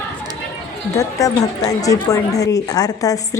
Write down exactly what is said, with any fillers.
दत्त भक्तांची पंढरी अर्थात श्री